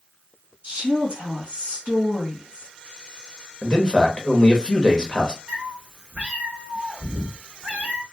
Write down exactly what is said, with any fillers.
She'll tell us stories. And in fact, only a few days passed.